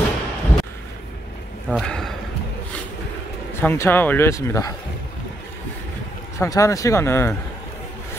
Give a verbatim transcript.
자, 상차 완료했습니다. 상차하는 시간은